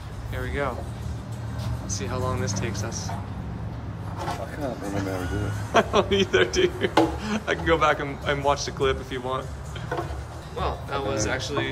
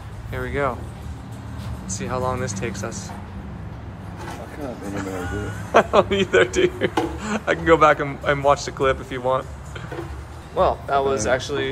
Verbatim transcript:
Here we go. Let's see how long this takes us. I can't remember how to do it. I don't either, dude. I can go back and, and watch the clip if you want. Well, that was actually